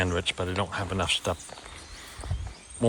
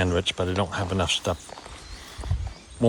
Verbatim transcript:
sandwich, but I don't have enough stuff.